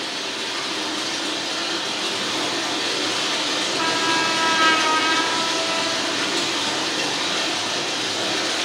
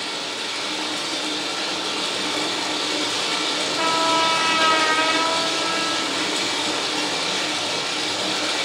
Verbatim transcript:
(no speech)